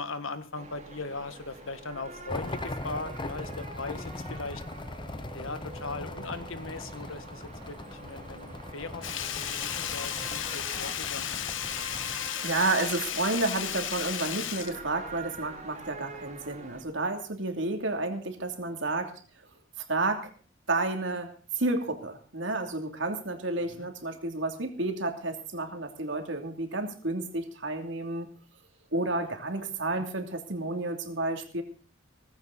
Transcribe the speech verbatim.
am Anfang bei dir, ja, hast du da vielleicht dann auch Freunde gefragt, ja, ist der Preis jetzt vielleicht, ja, total unangemessen oder ist das jetzt wirklich 'nen 'nen fairer Ja, also Freunde habe ich dann schon irgendwann nicht mehr gefragt, weil das macht macht ja gar keinen Sinn. Also da ist so die Regel eigentlich, dass man sagt: „Frag deine Zielgruppe“, ne? Also du kannst natürlich, ne, zum Beispiel so was wie Beta-Tests machen, dass die Leute irgendwie ganz günstig teilnehmen oder gar nix zahlen für 'n Testimonial zum Beispiel.